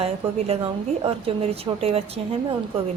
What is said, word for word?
गाय को भी लगाऊंगी और जो मेरे छोटे बच्चे हैं मैं उनको भी